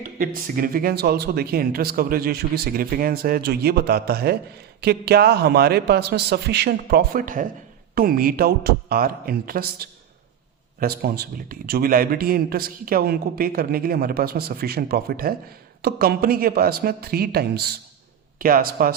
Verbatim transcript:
Its significance also, देखिए interest coverage ratio की significance है जो ये बताता है कि क्या हमारे पास में सफिशिएंट प्रॉफिट है to meet out are interest responsibility. जो भी लायबिलिटी है इंटरेस्ट की, क्या उनको पे करने के लिए हमारे पास में सफिशिएंट प्रॉफिट है। तो कंपनी के पास में थ्री टाइम्स के आसपास